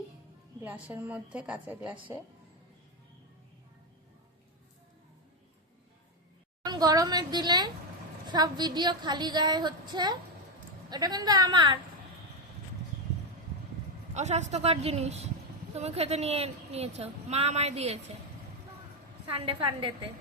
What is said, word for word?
গ্লাসের মধ্যে, কাঁচের গ্লাসে। গরমের দিনে সব ভিডিও খালি গায়ে হচ্ছে, এটা কিন্তু আমার অস্বাস্থ্যকর জিনিস তুমি খেতে নিয়ে নিয়েছো, মা আমায় দিয়েছে সানডে ফান্ডেতে।